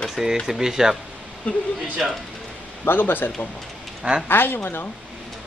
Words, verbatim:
Si, si Bishop. Bishop. Bago ba cellphone mo? Ha? Ah, yung ano?